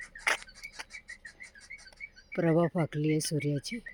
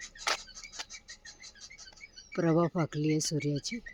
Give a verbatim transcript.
प्रभा फाकली आहे सूर्याची.